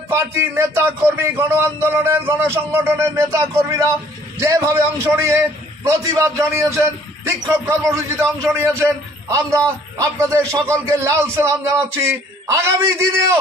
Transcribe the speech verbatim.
Party নেতা কর্মী গণ আন্দোলনের গণসংগঠনের নেতা কর্মীরা যেভাবে অংশ নিয়ে প্রতিবাদ জানিয়েছেন, বিক্ষোভ কর্মসূচিতে অংশ নিয়েছেন, আমরা আপনাদের সকলকে লাল সালাম জানাচ্ছি। আগামী দিনেও